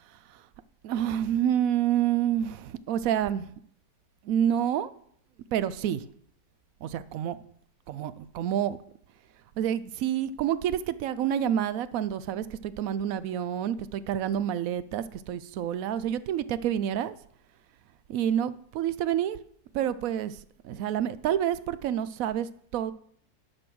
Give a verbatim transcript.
Mm, o sea, no, pero sí. O sea, ¿cómo, cómo, cómo? O sea, sí, ¿cómo quieres que te haga una llamada cuando sabes que estoy tomando un avión, que estoy cargando maletas, que estoy sola? O sea, yo te invité a que vinieras y no pudiste venir, pero pues, o sea, la me- tal vez porque no sabes todo.